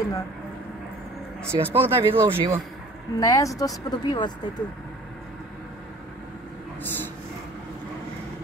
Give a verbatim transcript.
Si ga sploh kdaj videla v živo? Ne, zato se pa dobivati zdaj tu.